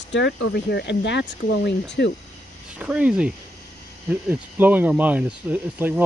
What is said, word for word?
dirt over here, and that's glowing too. It's crazy. It's blowing our mind. It's, it's like